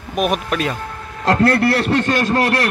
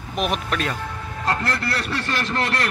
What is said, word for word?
बहुत बढ़िया। अपने डीएसपी सुरेश महोदय